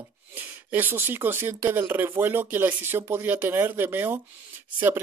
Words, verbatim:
Eso sí, consciente del revuelo que la decisión podría tener, De Meo se